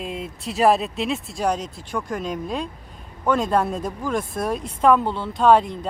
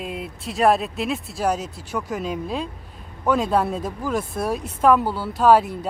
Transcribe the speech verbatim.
E, ticaret, deniz ticareti çok önemli. O nedenle de burası İstanbul'un tarihinde